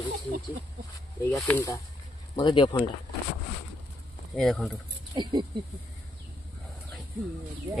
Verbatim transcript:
एगा तीनटा मत दियो फोन टा ए देखंतु